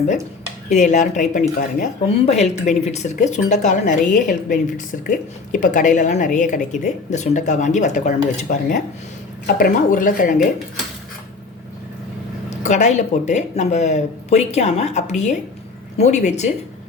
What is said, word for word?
இதை எல்லோரும் ட்ரை பண்ணி பாருங்கள். ரொம்ப ஹெல்த் பெனிஃபிட்ஸ் இருக்குது. சுண்டைக்காயில் நிறைய ஹெல்த் பெனிஃபிட்ஸ் இருக்குது. இப்போ கடையிலலாம் நிறைய கிடைக்கிது. இந்த சுண்டைக்காய் வாங்கி வத்த குழம்பு வச்சு பாருங்கள். அப்புறமா உருளைக்கிழங்கு கடாயில் போட்டு நம்ம பொரிக்காமல் அப்படியே மூடி வச்சு